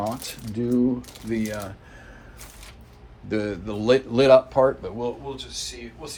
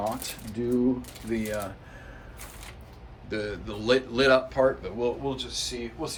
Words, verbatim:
not do the uh, the the lit lit up part, but we'll we'll just see. We'll see.